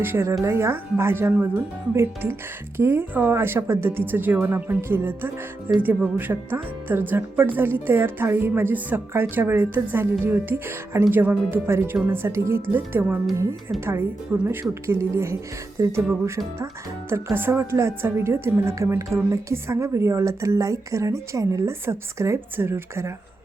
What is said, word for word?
शरीराला या भाज्यांमधून भेटतील की अशा पद्धतीचं जेवण आपण केलं तर तर इथे बघू शकता. तर झटपट झाली तयार थाळी. ही माझी सकाळच्या वेळेतच झालेली होती आणि जेव्हा मी दुपारी जेवणासाठी घेतलं तेव्हा मी ही थाळी पूर्ण शूट केलेली आहे. तर इथे बघू शकता. तर कसा वाटला आजचा व्हिडिओ ते मला कमेंट करून नक्की सांगा. व्हिडिओ आवडला तर लाईक करा आणि चॅनलला सबस्क्राईब जरूर करा.